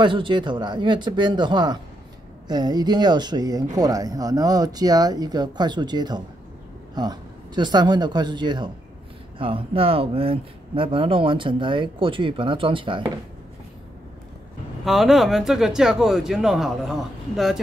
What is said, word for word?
快速接头啦，因为这边的话，呃，一定要有水源过来啊，然后加一个快速接头，啊，这三分的快速接头。好，那我们来把它弄完成，来过去把它装起来。好，那我们这个架构已经弄好了哈，那就。